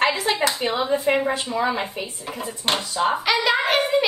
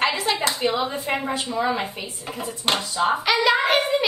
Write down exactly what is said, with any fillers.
I just like the feel of the fan brush more on my face because it's more soft. And that is the